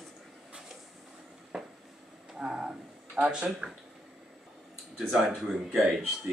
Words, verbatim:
And action. Designed to engage the